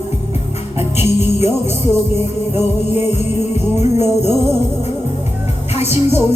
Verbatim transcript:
기억 속에 너의 이름 불러도 다시 보